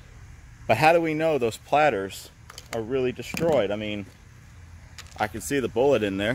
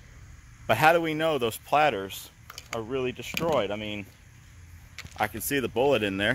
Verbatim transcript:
But how do we know those platters are really destroyed? I mean, I can see the bullet in there.